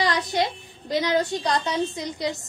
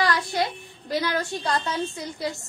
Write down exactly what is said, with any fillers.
আসে বেনারসি কাতান সিল্কের